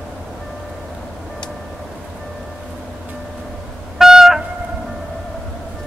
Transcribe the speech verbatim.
(no speech)